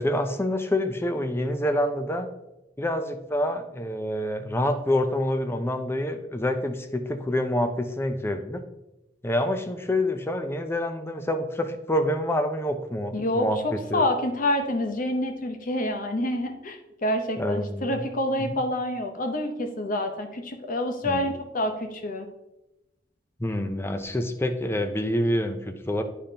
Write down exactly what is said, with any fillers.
Ve aslında şöyle bir şey, o Yeni Zelanda'da birazcık daha, eee, rahat bir ortam olabilir. Ondan dolayı özellikle bisikletli kurye muhabbetine girebilir. Eee, ama şimdi şöyle de bir şey var. Yeni Zelanda'da mesela bu trafik problemi var mı yok mu Yok, çok muhabbeti. sakin, tertemiz, cennet ülke yani. Gerçekten hiç Yani, trafik olayı falan yok. Ada ülkesi zaten. Küçük, Avustralya'nın çok daha küçüğü. hımm, ya açıkçası pek, eee, bilgi bilmiyorum kültür olarak.